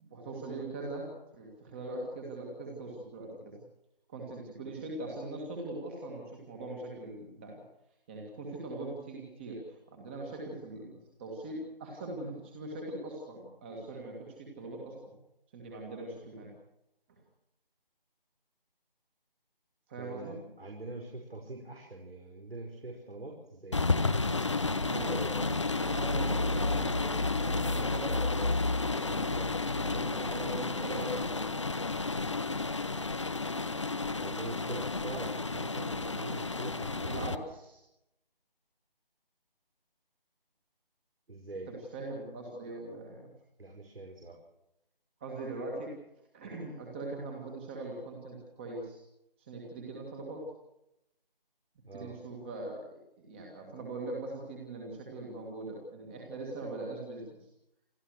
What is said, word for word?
وهتوصل لكذا في خلال وقت كذا، لوقت كذا توصل في الوقت كذا. كونتنت كل شيء عشان الناس تطلب اصلا وتشوف موضوع مشاكل ده. يعني تكون في طلبات بتيجي كتير، عندنا مشاكل في التوصيل احسن ما يكونش في مشاكل اصلا. آه سوري، ما يكونش في طلبات اصلا عشان دي عندنا مشاكل ثانيه. فاهم قصدي؟ عندنا مشكله في توصيل احسن، يعني عندنا مشكله في طلبات ازاي؟ ازاي؟ انت مش فاهم قصدي ايه ولا إيه؟ لا مش فاهم صح. قصدي دلوقتي قلت لك احنا المفروض نشغل الكونتنت كويس عشان يبتدي يجيلنا طلبات، نبتدي اه نشوف بقى. يعني فانا بقول لك مثلا في من المشاكل اللي موجوده ان احنا لسه ما بدأناش بيزنس،